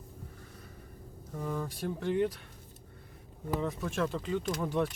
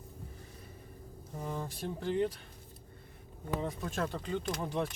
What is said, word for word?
Всім привіт! Зараз початок лютого двадцять